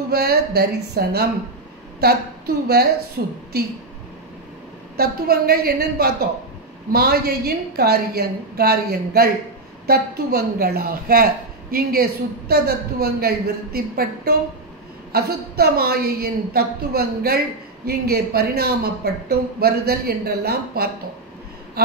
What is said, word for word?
தரிசனம், தத்துவ சுத்தி. தத்துவங்கள் என்னன்னு பார்த்தோம். மாயையின் காரியங் காரியங்கள் தத்துவங்களாக. இங்கே சுத்த தத்துவங்கள் விருத்திப்பட்டும் அசுத்த மாயையின் தத்துவங்கள் இங்கே பரிணாமப்பட்டும் வருதல் என்றெல்லாம் பார்த்தோம்.